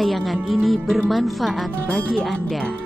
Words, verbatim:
Tayangan ini bermanfaat bagi Anda.